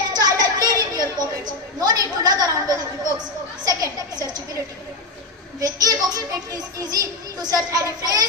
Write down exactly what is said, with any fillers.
Child are clear in your pockets. No need to lug around with heavy books. Second, searchability. With e-books, it is easy to search any phrase